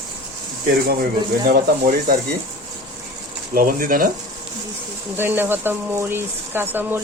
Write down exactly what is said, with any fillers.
এরকম হইব ধনিয়া পাতা মরিচ আর কি লবণ দিতে না ধনিয়া পাতা মরিচ কাঁচা মরিচ